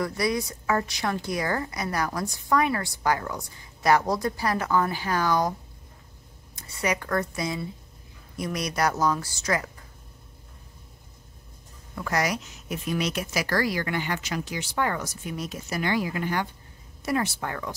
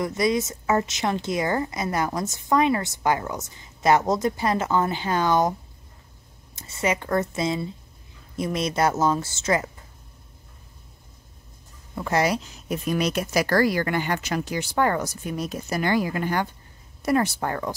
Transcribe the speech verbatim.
These are chunkier and that one's finer spirals. That will depend on how thick or thin you made that long strip. Okay, if you make it thicker, you're going to have chunkier spirals. If you make it thinner, you're going to have thinner spirals.